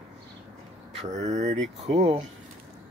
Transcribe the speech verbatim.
Pretty cool.